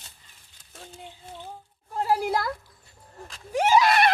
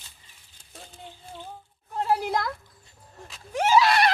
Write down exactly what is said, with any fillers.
করে নিলাম।